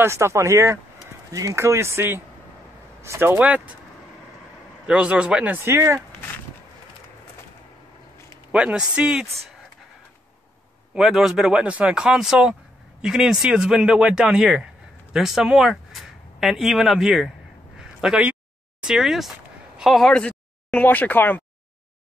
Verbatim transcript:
lot of stuff on here. You can clearly see, still wet. There was, there was wetness here. Wet in the seats. Wet, there was a bit of wetness on the console. You can even see it's been a bit wet down here. There's some more. And even up here. Like, are you serious? How hard is it to wash a car in